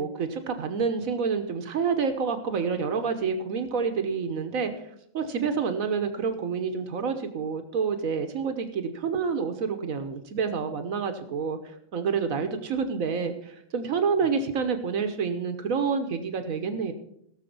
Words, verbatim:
뭐 그 축하받는 친구는 좀 사야 될 것 같고 막 이런 여러 가지 고민거리들이 있는데 어 집에서 만나면은 그런 고민이 좀 덜어지고 또 이제 친구들끼리 편한 옷으로 그냥 집에서 만나 가지고 안 그래도 날도 추운데 좀 편안하게 시간을 보낼 수 있는 그런 계기가 되겠네요.